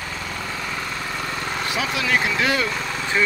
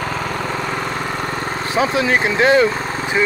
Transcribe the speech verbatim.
Something you can do to